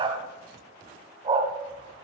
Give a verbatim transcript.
(no speech)